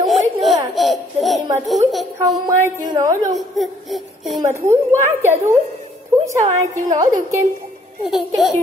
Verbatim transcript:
Không biết nữa à. Là gì mà thúi, không ai chịu nổi luôn. Gì mà thúi quá trời thúi. Thúi sao ai chịu nổi được Trinh.